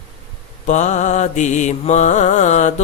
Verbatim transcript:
பாதி மாதோ